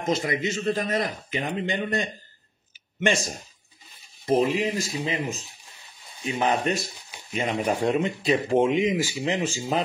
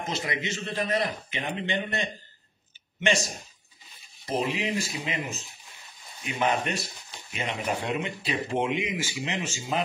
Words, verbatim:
αποστραγγίζονται τα νερά και να μην μένουν μέσα. Πολύ ενισχυμένους οι μάντες για να μεταφέρουμε και πολύ ενισχυμένους οι μάντες